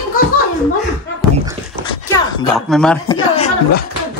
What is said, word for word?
बाप में मारे